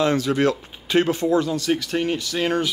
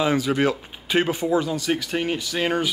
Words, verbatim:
It's going to be two by fours on sixteen inch centers.